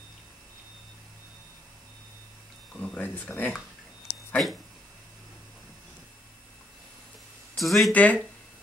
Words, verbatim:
このくらいですかね。はい。続いて